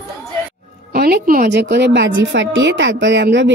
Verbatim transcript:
অনেক মজা করে বাজি ফাটিয়ে তারপরে আমরা